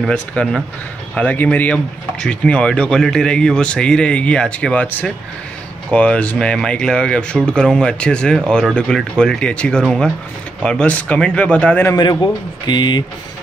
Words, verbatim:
Invest करना। हालांकि मेरी अब जितनी ऑडियो क्वालिटी रहेगी वो सही रहेगी आज के बाद से, कॉज मैं माइक लगा के अब शूट करूँगा अच्छे से और ऑडियो क्वालिटी अच्छी करूँगा। और बस कमेंट पे बता देना मेरे को कि